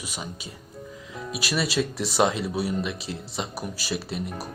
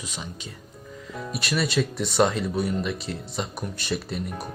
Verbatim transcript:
sanki. İçine çekti sahil boyundaki zakkum çiçeklerinin kokusu.